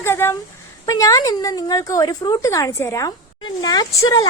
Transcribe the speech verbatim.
സ്വാഗതം. അപ്പൊ ഞാൻ ഇന്ന് നിങ്ങൾക്ക് ഒരു ഫ്രൂട്ട് കാണിച്ചു തരാം. നാച്ചുറൽ